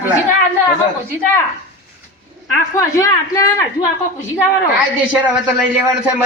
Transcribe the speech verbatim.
ખુશીદા અંદર આખો ખુશીદા આખો હજુ આટલે હજુ આખો ખુશીદા વાળો કાયદેસર હવે તો લઈ લેવાનું છે